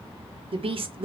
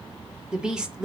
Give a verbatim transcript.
The beast